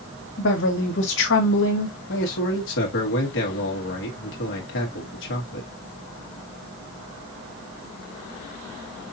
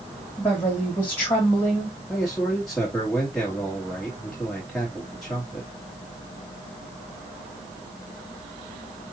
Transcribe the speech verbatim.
Beverly was trembling. My assorted supper went down all right until I tackled the chocolate.